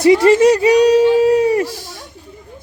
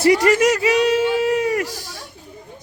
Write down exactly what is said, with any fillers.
চিঠি দেখিস